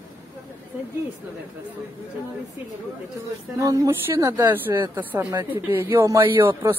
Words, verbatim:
Це дійсно ви красуєте. Чи на весіллі буде, чи ви все. Ну, мужчина даже, это самое тебе, ё-моё, просто.